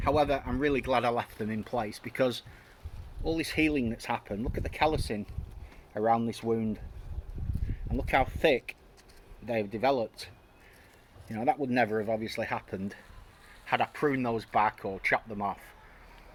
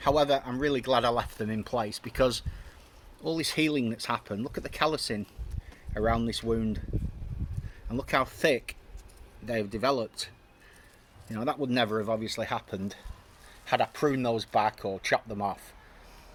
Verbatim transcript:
However, I'm really glad I left them in place, because all this healing that's happened, look at the callousing around this wound, and look how thick they've developed. You know, that would never have obviously happened had I pruned those back or chopped them off.